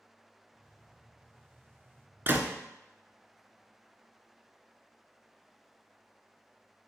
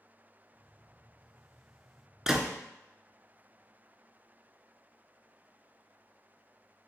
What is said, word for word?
(no speech)